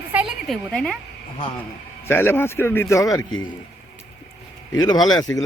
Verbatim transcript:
চাইলে নিতে হবে, তাই না? হ্যাঁ, চাইলে পাঁচ কিলো নিতে হবে আর কি। এগুলো ভালো আছে।